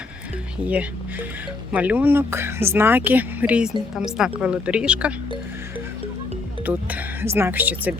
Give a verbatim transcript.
Є малюнок, знаки різні, там знак велодоріжка. Тут знак, що це